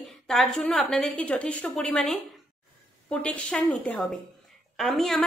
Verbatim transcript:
তার জন্য আপনাদেরকে যথেষ্ট পরিমাণে প্রোটেকশন নিতে হবে। আমি আমার